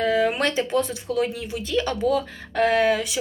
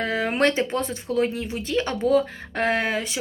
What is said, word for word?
мити посуд в холодній воді, або щоб